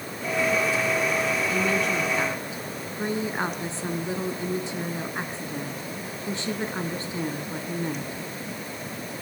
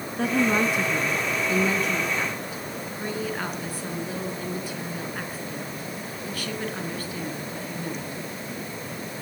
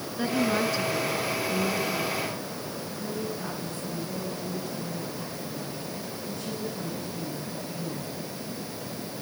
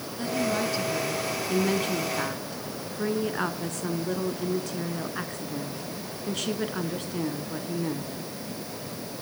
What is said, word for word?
Let me write to her and mention the fact, bring it up as some little immaterial accident, and she would understand what he meant.